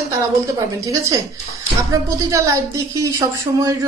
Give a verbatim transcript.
তারা বলতে পারবেন, ঠিক আছে? আপনার প্রতিটা লাইভ দেখি সব সময়ের